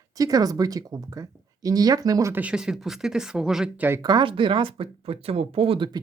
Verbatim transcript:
Тільки розбиті кубки. І ніяк не можете щось відпустити з свого життя. І кожен раз по, по цьому поводу